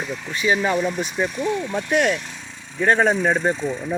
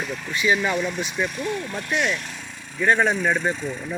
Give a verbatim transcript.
ಕೃಷಿಯನ್ನು ಅವಲಂಬಿಸಬೇಕು ಮತ್ತು ಗಿಡಗಳನ್ನು ನೆಡಬೇಕು ಅನ್ನೋ